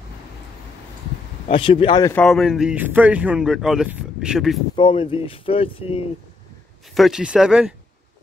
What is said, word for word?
I should be either farming the thirteen hundred or the should be farming the thirteen thirty-seven.